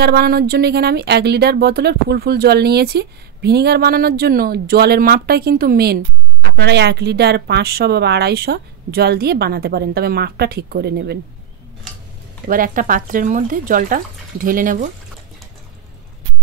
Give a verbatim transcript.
Vinegar বানানোর জন্য এখানে আমি এক লিটার বোতলের ফুল ফুল জল নিয়েছি। ভিনিগার বানানোর জন্য জলের মাপটাই কিন্তু মেন। আপনারা এক লিটার পাঁচশো বা আড়াইশো জল দিয়ে বানাতে পারেন, তবে মাপটা ঠিক করে নেবেন। এবার একটা পাত্রের মধ্যে জলটা ঢেলে নেব।